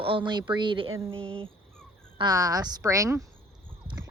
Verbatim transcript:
only breed in the uh, spring.